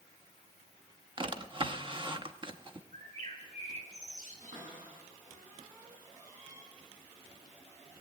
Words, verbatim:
(no speech)